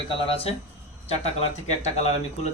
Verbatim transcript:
colour আছে, চারটা colour থেকে একটা কালার আমি খুলে